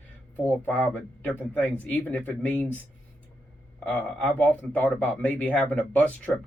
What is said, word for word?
four or five different things, even if it means, uh, I've often thought about maybe having a bus trip